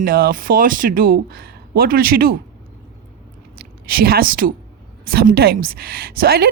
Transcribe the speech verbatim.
uh, forced to do, what will she do? She has to sometimes. So I did